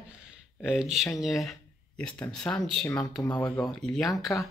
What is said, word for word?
Dzisiaj nie jestem sam, dzisiaj mam tu małego Ilianka.